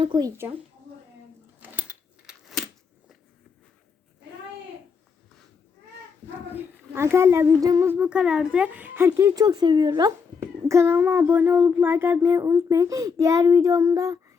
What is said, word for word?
koyacağım. Arkadaşlar videomuz bu kadardı. Herkesi çok seviyorum. Kanalıma abone olup like atmayı unutmayın. Diğer videomda